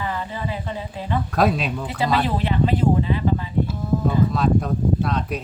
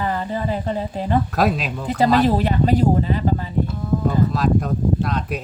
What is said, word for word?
เรื่องอะไรก็แล้วแต่เนาะที่จะมาอยู่อยากมาอยู่นะประมาณนี้บอกมาตอนนาเต